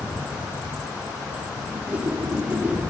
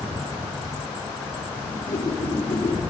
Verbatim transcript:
(no speech)